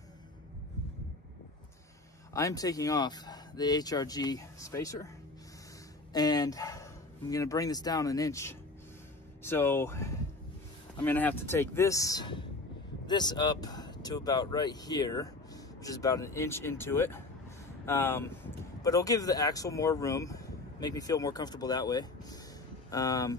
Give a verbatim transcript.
I'm taking off the H R G spacer and I'm gonna bring this down an inch. So I'm gonna have to take this, this up to about right here, which is about an inch into it. Um, but it'll give the axle more room, make me feel more comfortable that way. Um,